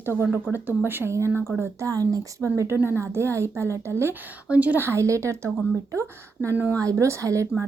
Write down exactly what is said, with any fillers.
ತೊಗೊಂಡ್ರು ಕೂಡ ತುಂಬ ಶೈನನ್ನು ಕೊಡುತ್ತೆ. ಆ್ಯಂಡ್ ನೆಕ್ಸ್ಟ್ ಬಂದುಬಿಟ್ಟು ನಾನು ಅದೇ ಐ ಪ್ಯಾಲೆಟಲ್ಲಿ ಒಂಚೂರು ಹೈಲೈಟರ್ ತೊಗೊಂಡ್ಬಿಟ್ಟು ನಾನು ಐಬ್ರೋಸ್ ಹೈಲೈಟ್ ಮಾಡಿ